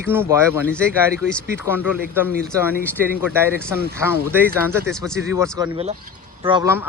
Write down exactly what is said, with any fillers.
सिक्नु भयो भने चाहिँ गाडीको स्पिड कन्ट्रोल एकदम मिल्छ अनि स्टियरिङको डाइरेक्सन थाहा हुँदै जान्छ। त्यसपछि रिभर्स गर्ने बेला प्रब्लम